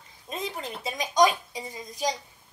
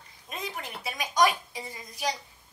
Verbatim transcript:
Gracias por invitarme hoy en esta sesión.